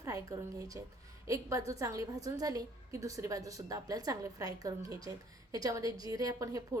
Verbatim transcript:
Fry करून घ्यायचे आहेत। एक बाजू चांगली भाजून झाली की दुसरी बाजूसुद्धा आपल्याला चांगले फ्राय करून घ्यायचे आहेत। ह्याच्यामध्ये जिरे आपण हे फोड